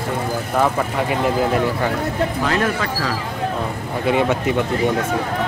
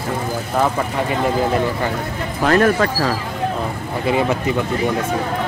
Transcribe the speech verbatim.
ता पट्ठा किन्ने दियां देनियां फाइनल फाइनल पट्ठा हां अगर ये बत्ती बत्ती दियां दसी